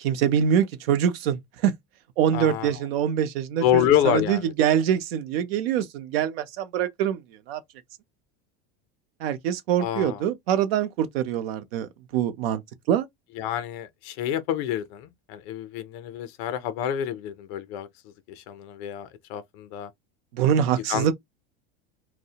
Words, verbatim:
Kimse bilmiyor ki çocuksun. on dört Ha. yaşında, on beş yaşında çocuk Zorluyorlar sana diyor yani. ki "Geleceksin." diyor. Geliyorsun. Gelmezsen bırakırım diyor. Ne yapacaksın? Herkes A! korkuyordu. Paradan kurtarıyorlardı bu mantıkla. Yani, şey yapabilirdin, yani, ebeveynlerine vs. haber verebilirdin böyle bir haksızlık yaşandığını veya etrafında Bunun gigan haksızlık